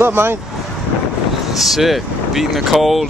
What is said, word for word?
What's up, man? Shit, beating the cold.